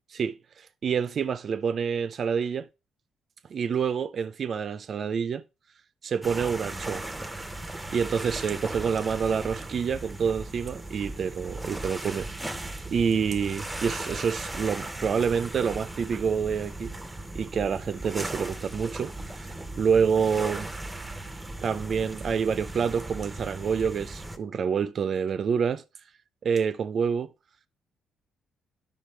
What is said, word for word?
Sí, y encima se le pone ensaladilla y luego encima de la ensaladilla se pone una anchoa. Y entonces se coge con la mano la rosquilla con todo encima y te lo, y te lo comes. Y, y eso, eso es lo, probablemente lo más típico de aquí y que a la gente le suele gustar mucho. Luego también hay varios platos como el zarangollo, que es un revuelto de verduras eh, con huevo.